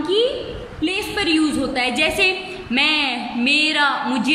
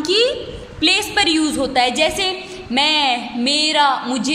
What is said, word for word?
की प्लेस पर यूज़ होता है। जैसे मैं, मेरा, मुझे,